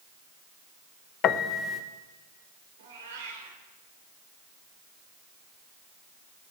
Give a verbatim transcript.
(no speech)